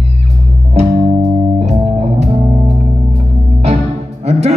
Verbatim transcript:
(no speech)